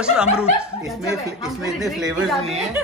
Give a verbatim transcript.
अमरूद। इसमें इसमें इतने फ्लेवर्स नहीं है।